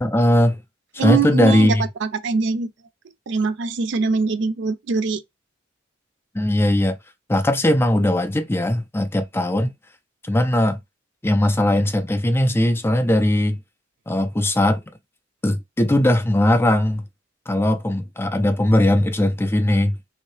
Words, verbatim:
Heeh, soalnya tuh dari Ini dapat pangkat aja gitu. Terima kasih sudah menjadi gu juri. Mmm, iya iya. Plakat sih emang udah wajib ya, eee, tiap tahun. Cuman, eee, yang masalah insentif ini sih, soalnya dari, eee, pusat, itu udah ngelarang kalau pem eee, ada pemberian insentif ini.